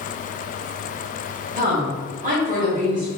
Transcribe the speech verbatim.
Come, I'm for the Venus